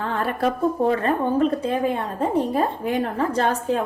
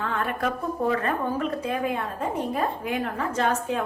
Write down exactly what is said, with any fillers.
அரை கப்பு போடுறேன். உங்களுக்கு தேவையானதை நீங்கள் வேணும்னா ஜாஸ்தியாக